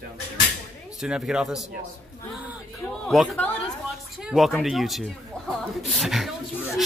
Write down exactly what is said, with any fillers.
Downstairs. Student Advocate Office? Yes. Cool. Wel Isabella does vlogs too. Welcome I to YouTube.